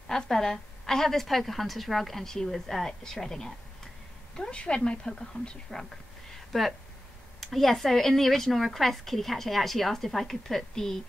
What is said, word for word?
That's better. I have this Pocahontas rug and she was uh, shredding it. Don't shred my Pocahontas rug. But yeah, so in the original request, Kitty Catchay actually asked if I could put the